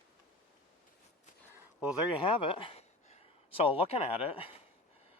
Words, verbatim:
Well, there you have it. So looking at it,